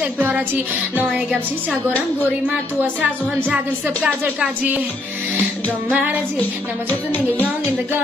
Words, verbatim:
Ekpeorati no egam si sagoran gori matua sazo han jagan step kajar kaji. Don't matter, I'm just a nigga young in the gun.